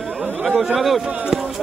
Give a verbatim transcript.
Agos, agos.